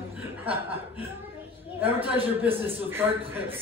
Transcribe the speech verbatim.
Advertise your business with card clips.